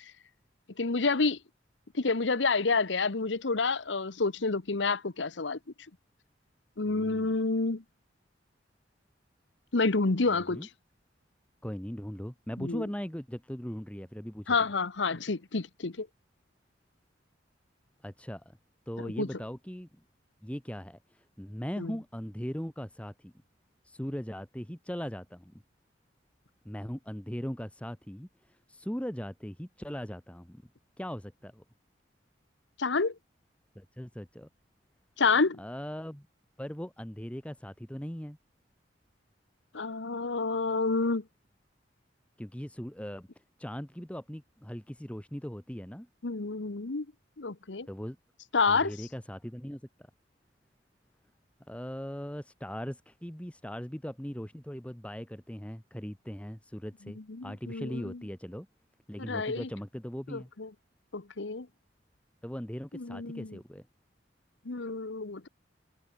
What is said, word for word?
लेकिन मुझे अभी ठीक है, मुझे अभी आइडिया आ गया। अभी मुझे थोड़ा अ, सोचने दो कि मैं आपको क्या सवाल पूछूं। उम्म, मैं ढूंढती हूँ हाँ हम्म कुछ। कोई नहीं, ढूंढो। मैं पूछूं हम्म, वरना, एक जब तक तू ढूंढ रही है फिर अभी पूछो हाँ तुम। हाँ हाँ, ठीक ठीक ठीक है। अच्छा, तो हाँ, ये पूछो। बताओ कि ये क्या है। मैं हूँ हम्म, अंधेरों का साथी, सूरज आते ही चला जाता हूँ। मैं हूँ अंधेरों का साथी, सूरज आते ही चला जाता हूँ। क्या हो सकता है वो? चांद। सोचो सोचो। चांद। आ, पर वो अंधेरे का साथी तो नहीं है। अम्म, क्योंकि ये सू- अ, चांद की भी तो अपनी हल्की सी रोशनी तो होती है ना। हम्म, ओके। तो वो स्टार्स। अंधेरे का साथी तो नहीं हो सकता। स्टार्स की भी स्टार्स भी तो अपनी रोशनी थोड़ी बहुत बाय करते हैं, खरीदते हैं सूरज से। आर्टिफिशियली ही होती है चलो, लेकिन होती तो, राइट। चमकते तो वो भी हैं। Okay okay. तो वो अंधेरों के साथी कैसे हम्म, हुए? हम्म, वो तो